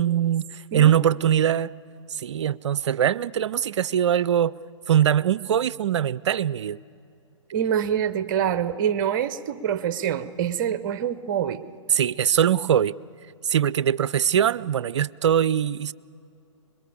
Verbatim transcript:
en una Sí, oportunidad. Sí, entonces realmente la música ha sido algo fundamental, un hobby fundamental en mi vida. imagínate, claro, y no es tu profesión, es, el, es un hobby. Sí, es solo un hobby. Sí, porque de profesión, bueno, yo estoy